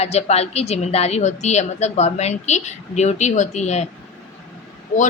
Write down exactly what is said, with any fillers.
राज्यपाल की जिम्मेदारी होती है, मतलब गवर्नमेंट की ड्यूटी होती है। और